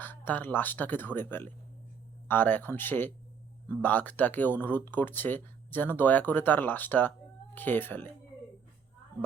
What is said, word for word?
তার লাশটাকে ধরে ফেলে। আর এখন সে বাঘটাকে অনুরোধ করছে যেন দয়া করে তার লাশটা খেয়ে ফেলে।